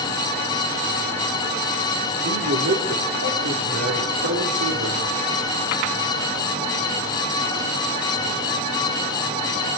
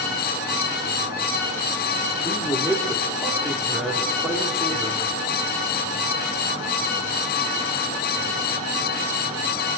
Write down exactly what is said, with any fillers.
Io metto ok, fai il tuo.